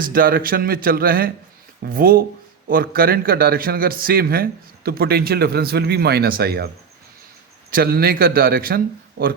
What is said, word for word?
इस डायरेक्शन में चल रहे हैं वो और करंट का डायरेक्शन अगर सेम है तो potential difference will be minus I R. चलने का डायरेक्शन और